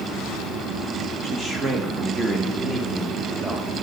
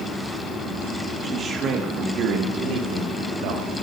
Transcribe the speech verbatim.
She shrank from hearing anything about